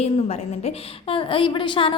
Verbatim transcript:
എന്നും പറയുന്നുണ്ട്. ഇവിടെ ഷാനവാസ്